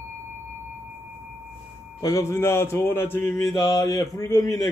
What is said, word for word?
반갑습니다. 좋은 아침입니다. 예, 불금이네.